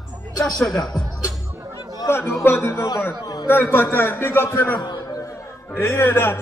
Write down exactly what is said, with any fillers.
Just shut up. God, nobody no more. Help a time. Big up, you know. You hear that?